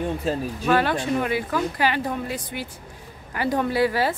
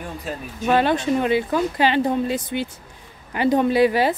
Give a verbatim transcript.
يوم ثاني تجي فوالا. وشنو نوريلكم، كان عندهم لي سويت، عندهم لي فيست